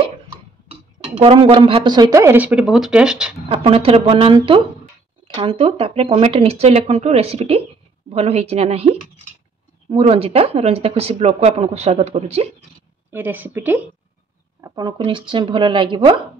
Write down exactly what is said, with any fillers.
गरम गरम भात सहित ए रेसिपी बहुत टेस्ट। आपण थोड़े बनातु खातु तापर कमेंट निश्चय लिखु रेसिपी भल होना ना। मु रंजिता रंजिता खुशी ब्लॉग को आपको स्वागत करुच्ची। ए रेसिपी आपन को निश्चय भल लगे।